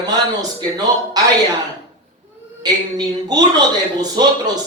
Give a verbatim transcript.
Hermanos, que no haya en ninguno de vosotros